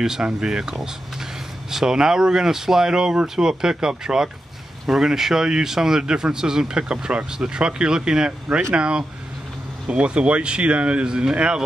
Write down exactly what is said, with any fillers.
use on vehicles. So now we're going to slide over to a pickup truck. We're going to show you some of the differences in pickup trucks. The truck you're looking at right now, with the white sheet on it, is an Avalon.